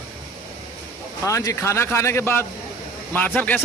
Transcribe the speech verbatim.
हाँ जी, खाना खाने के बाद मार साहब कैसा